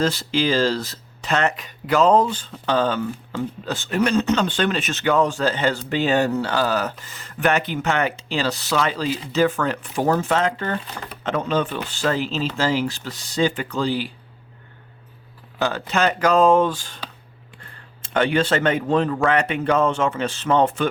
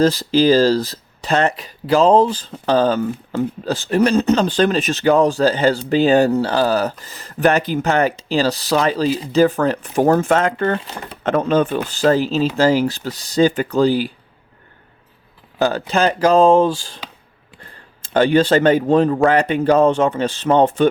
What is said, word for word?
This is tack gauze. Um, I'm assuming I'm assuming it's just gauze that has been uh, vacuum packed in a slightly different form factor. I don't know if it'll say anything specifically. Uh, tack gauze, uh, U S A made wound wrapping gauze offering a small footprint